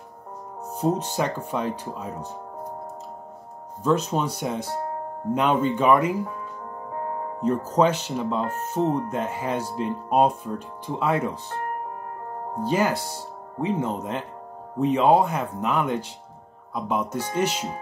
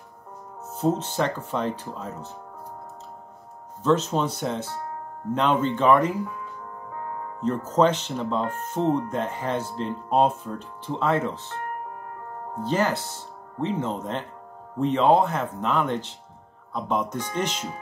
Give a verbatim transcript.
Food sacrificed to idols. Verse one says, now regarding your question about food that has been offered to idols. Yes, we know that. We all have knowledge about this issue.